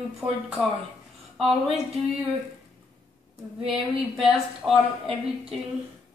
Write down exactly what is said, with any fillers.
report card. Always do your very best on everything